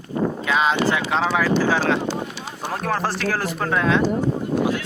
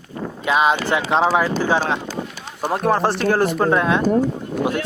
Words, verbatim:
கேட்ச கரடா எடுத்துக்காருங்க. So முக்கியமான first கேள் use பண்ணுறாங்க.